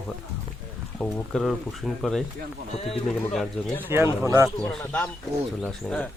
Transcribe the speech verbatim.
অবকারের পুকুরির পাড়ে প্রতিদিন এখানে গাছ জমে চলে আসে।